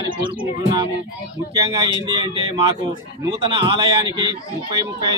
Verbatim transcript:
కోరుకుంటున్నాము. ముఖ్యంగా ఏంటి అంటే మాకు నూతన ఆలయానికి ముప్పై ముప్పై